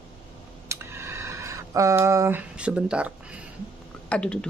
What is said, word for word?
Uh, sebentar. Aduh, duh,